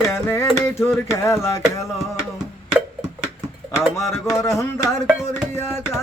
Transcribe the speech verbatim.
কেনে নিঠুর খেলা খেলো আমার ঘর আন্ধার করিয়া